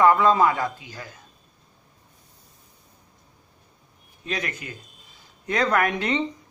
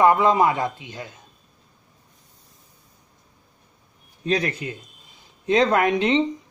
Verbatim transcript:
Problem आ जाती है। ये देखिए, ये बाइंडिंग